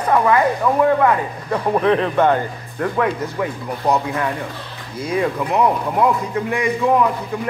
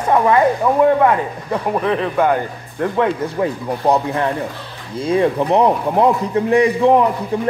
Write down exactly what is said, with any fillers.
It's all right. Don't worry about it. Don't worry about it. Just wait. Just wait. You're going to fall behind him. Yeah, come on. Come on. Keep them legs going. Keep them legs